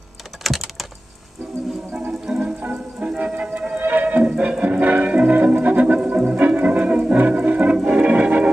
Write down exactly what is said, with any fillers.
(no speech)